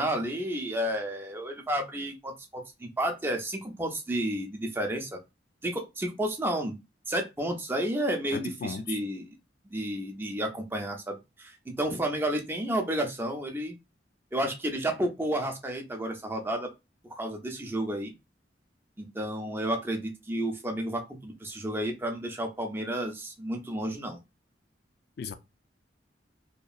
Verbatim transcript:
Ali, é, ele vai abrir quantos pontos de empate? É cinco pontos de, de diferença. Cinco, cinco pontos não, sete pontos. Aí é meio sete difícil de, de, de acompanhar, sabe? Então o Flamengo ali tem a obrigação. Ele, eu acho que ele já poupou o Arrascaeta agora essa rodada por causa desse jogo aí. Então eu acredito que o Flamengo vai com tudo para esse jogo aí, para não deixar o Palmeiras muito longe, não. Exato.